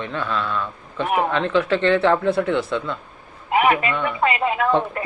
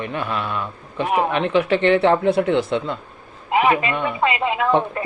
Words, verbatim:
ना. हा, कष्ट आणि कष्ट केले ते आपल्यासाठीच असतात ना. हा,